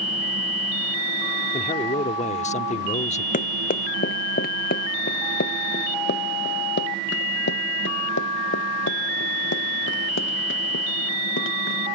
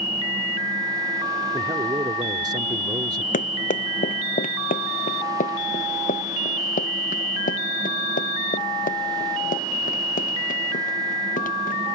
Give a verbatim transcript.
When Harry rode away, something rose in